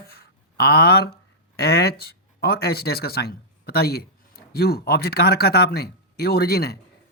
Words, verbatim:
Are, H और H dash का sign. बताइए यू ऑब्जेक्ट कहाँ रखा था आपने, ये ओरिजिन है,